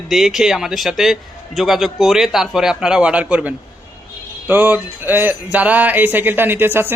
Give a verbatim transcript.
দেখে আমাদের সাথে যোগাযোগ করে তারপরে আপনারা অর্ডার করবেন। তো যারা এই সাইকেলটা নিতে চাচ্ছেন